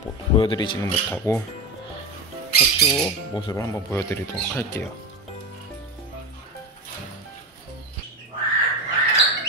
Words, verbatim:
보여드리지는 못하고 터치 후 모습을 한번 보여드리도록 할게요.